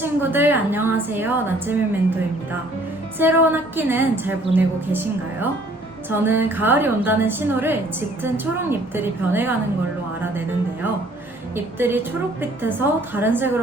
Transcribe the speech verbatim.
친구들 안녕하세요. 나츠미 멘토입니다. 새로운 학기는 잘 보내고 계신가요? 저는 가을이 온다는 신호를 짙은 초록 잎들이 변해가는 걸로 알아내는데요. 잎들이 초록빛에서 다른 색으로